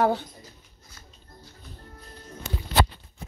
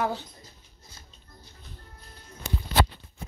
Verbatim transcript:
Bravo.